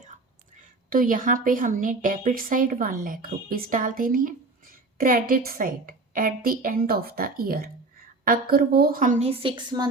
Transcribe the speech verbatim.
तो यहाँ पे हमने debit side one lakh rupees डाल देने हैं, credit side at the end of the year अगर वो हमने सिक्स मंथ